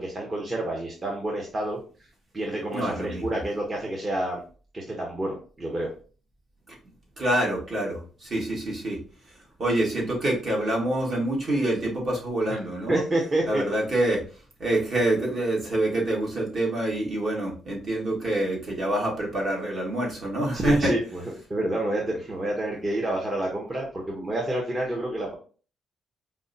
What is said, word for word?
que está en conservas y está en buen estado, pierde como no, esa frescura, sí. que es lo que hace que sea que esté tan bueno, yo creo. Claro, claro, sí, sí, sí, sí. Oye, siento que, que hablamos de mucho y el tiempo pasó volando, ¿no? La verdad que, eh, que se ve que te gusta el tema y, y bueno, entiendo que, que ya vas a preparar el almuerzo, ¿no? Sí, sí, bueno, es verdad, me voy, a te, me voy a tener que ir a bajar a la compra porque me voy a hacer al final, yo creo que la